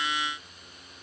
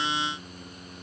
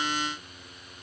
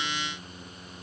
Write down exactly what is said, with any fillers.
(no speech)